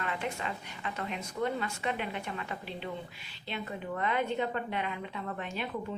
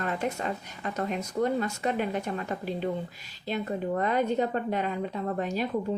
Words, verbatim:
latex atau handscoon, masker, dan kacamata pelindung. Yang kedua, jika perdarahan bertambah banyak, hubungi